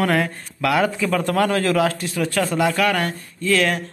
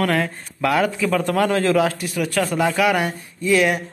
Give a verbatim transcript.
है भारत के वर्तमान में जो राष्ट्रीय सुरक्षा सलाहकार हैं ये